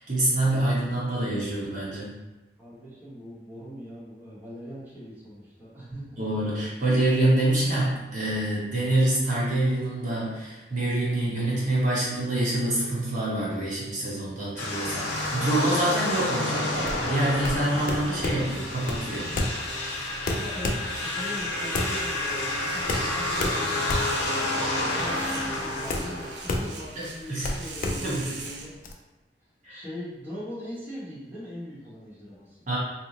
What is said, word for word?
gibisinden bir aydınlanma da yaşıyordu bence. Kardeşim bu boru mu ya? Bu e, Valerian çeliği sonuçta. Doğru. Valerian demişken e, Daenerys Targaryen'ın da Merry'ni yönetmeye başladığında yaşadığı sıkıntılar vardı beşinci sezonda hatırlıyorsan. Drogon zaten yok ortalıkta. Diğer ejderhalarını şey yapıyor, kapatıyor. Evet, katılıyorum söylediğine. Zaten Daenerys e, Targaryen asıllı zaten büyüklükleri vesaire. Şey, Drogon en sevdiğiydi değil mi? En büyük olan ejderhası.